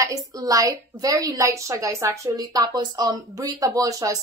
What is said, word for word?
is light. Very light siya, guys, actually. Tapos, um, breathable siya.